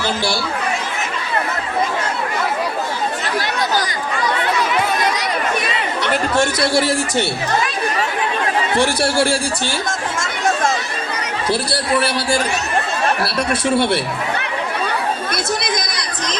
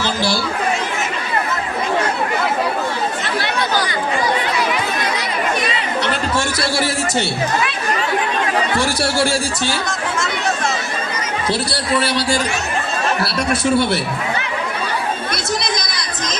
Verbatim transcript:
মন্ডল আমি একটু পরিচয় করিয়ে দিচ্ছি পরিচয় করিয়ে দিচ্ছি পরিচয় পরে আমাদের নাটক শুরু হবে। পিছনে যারা আছে